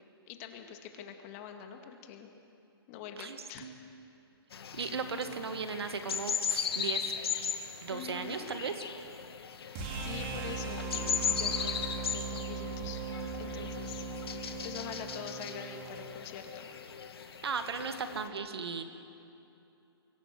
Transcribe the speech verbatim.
Y también pues qué pena con la banda, ¿no? Porque no vuelven. Y lo peor es que no vienen hace como diez, doce años tal vez. Sí, por eso. Entonces, pues ojalá todo salga bien para el concierto. Ah, pero no está tan viejito.